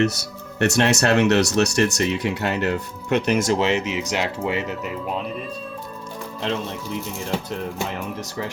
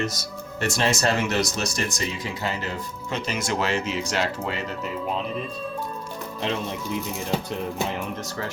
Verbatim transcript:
It's nice having those listed so you can kind of put things away the exact way that they wanted it. I don't like leaving it up to my own discretion.